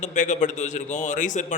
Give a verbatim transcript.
backup எடுத்து வச்சுருக்கோம், reset